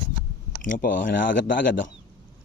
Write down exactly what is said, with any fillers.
Nga po, kinakagat na agad oh.